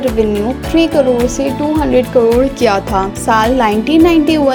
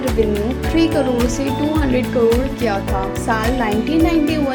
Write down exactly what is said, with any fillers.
Revenue तीन करोड़ से दो सौ करोड़ किया था। साल उन्नीस सौ इक्यानवे